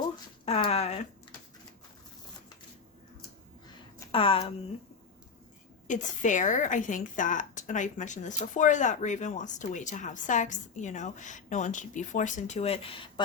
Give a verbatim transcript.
uh, um, it's fair, I think, that, and I've mentioned this before, that Raven wants to wait to have sex, you know, no one should be forced into it, but